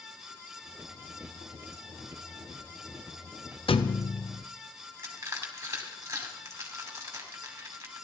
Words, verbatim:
(no speech)